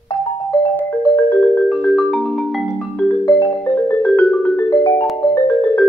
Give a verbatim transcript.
(no speech)